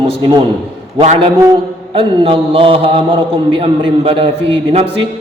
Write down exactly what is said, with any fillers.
muslimun wa'lamu anna Allah amarakum bi amrin bada fihi bi nafsihi